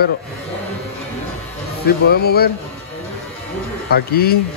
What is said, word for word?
Pero si podemos ver aquí